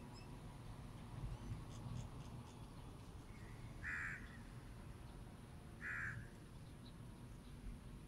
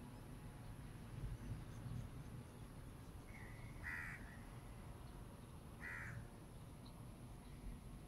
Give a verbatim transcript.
(no speech)